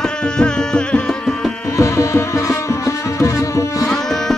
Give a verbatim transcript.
(no speech)